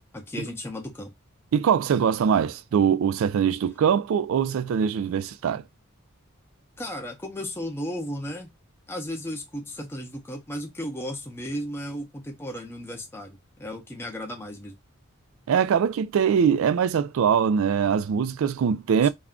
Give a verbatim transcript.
Aqui a gente chama do campo. E qual que você gosta mais? Do o sertanejo do campo ou o sertanejo universitário? Cara, como eu sou novo, né? Às vezes eu escuto sertanejo do campo, mas o que eu gosto mesmo é o contemporâneo universitário. É o que me agrada mais mesmo. É, acaba que tem, é mais atual, né? As músicas com o tempo.